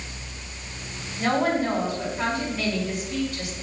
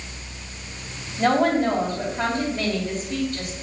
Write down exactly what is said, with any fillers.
No one knows what prompted Minnie to speak just